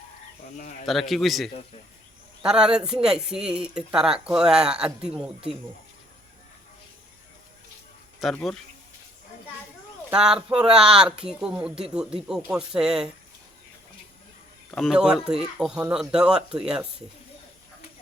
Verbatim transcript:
তারা কি কইছে? তারা সিঙ্গাইছি, তারা কয় দিমু দিমু। তারপর তারপর আর কি কমু, দিব দিব করছে। দেওয়ার তুই ওখানে দেওয়ার তুই আছে।